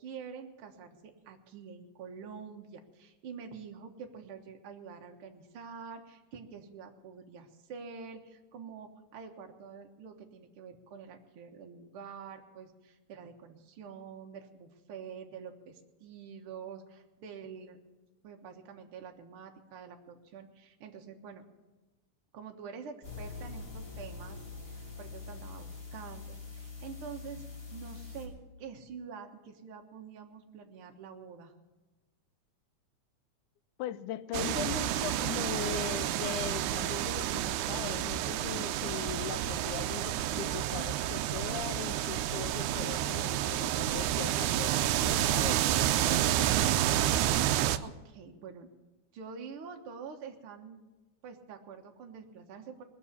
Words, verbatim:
quieren casarse aquí en Colombia y me dijo que pues lo ayu- ayudara a organizar, que en qué ciudad podría ser, cómo adecuar todo lo que tiene que ver con el alquiler del lugar, pues de la decoración, del buffet, de los vestidos, del, pues básicamente de la temática, de la producción. Entonces, bueno, como tú eres experta en estos temas, por eso te andaba buscando. Entonces, no sé qué ciudad, en qué ciudad podíamos planear la boda. Pues depende mucho como de, de también de tus amistades. No sé si, si la podrías dis- disfrutar en que sea en sitios diferentes o siempre será en el pueblo. Ok, bueno, yo digo, todos están pues de acuerdo con desplazarse